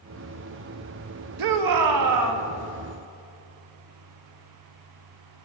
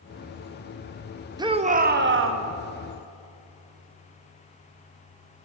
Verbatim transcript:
Two up!